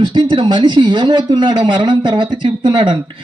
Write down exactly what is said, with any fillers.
సృష్టించిన మనిషి ఏమవుతున్నాడో మరణం తర్వాత చెబుతున్నాడు.